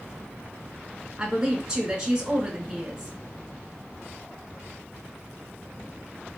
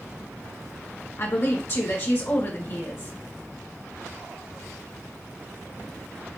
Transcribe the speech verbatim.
I believe, too, that she is older than he is.